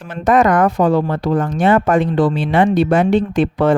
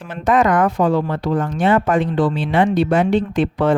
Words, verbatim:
Sementara volume tulangnya paling dominan dibanding tipe